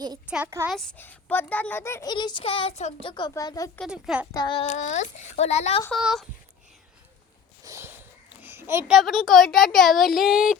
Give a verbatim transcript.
Takas, poddanadır ilişkiye çok çok öpüldük katas. Olala ho. Ita pun kota devalik.